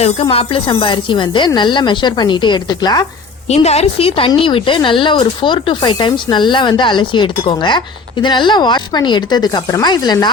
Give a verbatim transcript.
அளவுக்கு மாப்பிள்ளை சம்பா அரிசி வந்து நல்லா மெஷர் பண்ணிட்டு எடுத்துக்கலாம். இந்த அரிசி தண்ணி விட்டு நல்லா ஒரு ஃபோர் டு ஃபைவ் டைம்ஸ் நல்லா வந்து அலசி எடுத்துக்கோங்க. இது நல்லா வாஷ் பண்ணி எடுத்ததுக்கு அப்புறமா இதுல